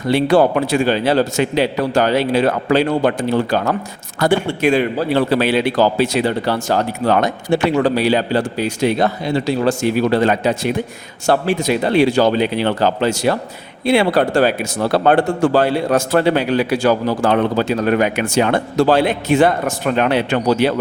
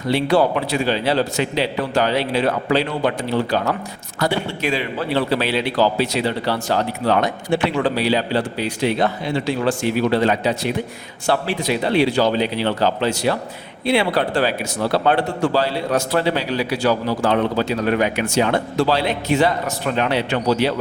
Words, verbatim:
Link open ചെയ്ത് കഴിഞ്ഞാൽ വെബ്സൈറ്റിൻ്റെ ഏറ്റവും താഴെ ഇങ്ങനെ ഒരു അപ്ലൈ നൗ ബട്ടൺ നിങ്ങൾക്ക് കാണാം. അതിൽ ക്ലിക്ക് ചെയ്ത് കഴിയുമ്പോൾ നിങ്ങൾക്ക് മെയിൽ ഐ ഡി കോപ്പി ചെയ്തെടുക്കാൻ സാധിക്കുന്നതാണ്. എന്നിട്ട് നിങ്ങളുടെ മെയിൽ ആപ്പിൽ അത് പേസ്റ്റ് ചെയ്യുക. എന്നിട്ട് നിങ്ങളുടെ സി വി കൂടി അതിൽ അറ്റാച്ച് ചെയ്ത് സബ്മിറ്റ് ചെയ്താൽ ഈ ഒരു ജോബിലേക്ക് നിങ്ങൾക്ക് അപ്ലൈ ചെയ്യാം. ഇനി നമുക്ക് അടുത്ത വേക്കൻസി നോക്കാം. അടുത്തത് ദുബായിൽ റെസ്റ്റോറൻറ്റ് മേഖലയിലേക്ക് ജോബ് നോക്കുന്ന ആളുകൾക്ക് പറ്റിയ നല്ലൊരു വേക്കൻസിയാണ്. ദുബായിലെ കിസ റെസ്റ്റോറൻ്റ് ആണ് ഏറ്റവും പുതിയ